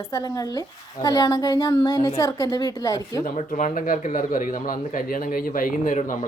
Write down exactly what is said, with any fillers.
സ്ഥലങ്ങളിൽ കല്യാണം കഴിഞ്ഞ അന്ന് തന്നെ ചെറുക്കന്റെ വീട്ടിലായിരിക്കും. നമ്മൾ ട്രിവാൻഡ്രംകാർക്ക് എല്ലാവർക്കും അറിയാം, നമ്മൾ അന്ന് കല്യാണം കഴിഞ്ഞ് വൈകുന്നേരം നമ്മൾ